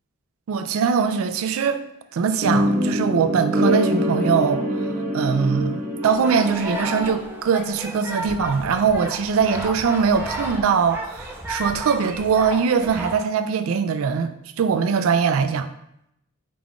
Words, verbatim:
我其他同学其实怎么讲，就是我本科那群朋友，嗯，到后面就是研究生就各自去各自的地方了嘛。然后我其实，在研究生没有碰到说特别多一月份还在参加毕业典礼的人，就我们那个专业来讲。